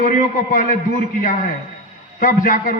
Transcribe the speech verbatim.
चोरियों को पहले दूर किया है, तब जाकर